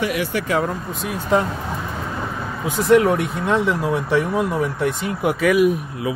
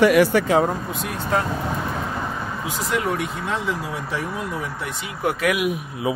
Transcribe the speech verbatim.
Este, este cabrón, pues sí, está... Pues es el original del noventa y uno al noventa y cinco, aquel... Lo